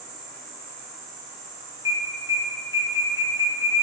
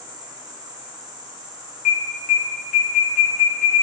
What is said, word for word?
(no speech)